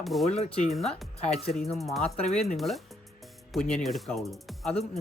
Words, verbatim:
Broiler ചെയ്യുന്ന ഹാച്ചറിയിൽ നിന്ന് മാത്രമേ നിങ്ങൾ കുഞ്ഞിനെ എടുക്കാവുള്ളൂ. അതും